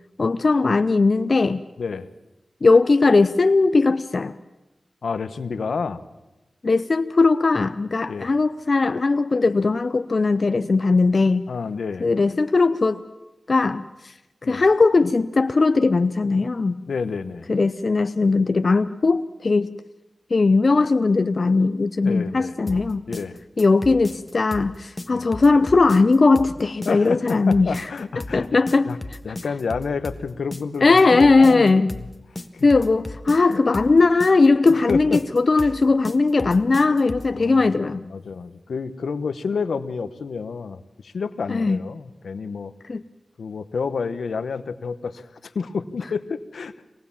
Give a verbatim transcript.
엄청 많이 있는데 네. 여기가 레슨비가 비싸요. 아, 레슨비가? 레슨 프로가 그러니까 예. 한국 사람 한국 분들 보통 한국 분한테 레슨 받는데 아, 네. 그 레슨 프로 구가 그 한국은 진짜 프로들이 많잖아요. 네네네. 그 레슨 하시는 분들이 많고 되게 되게 유명하신 분들도 많이 요즘에 네네. 하시잖아요. 예. 여기는 진짜 아, 저 사람 프로 아닌 것 같은데 막 이런 사람이에요. 약간 야매 같은 그런 분들. 네. 그 뭐 아, 그 맞나 이렇게 받는 게 저 돈을 주고 받는 게 맞나 막 이런 생각 되게 많이 들어요. 맞아, 맞아. 그 그런 거 신뢰감이 없으면 실력도 안 나요. 괜히 뭐 그 그 뭐 배워봐 이게 야매한테 배웠다 생각하는데.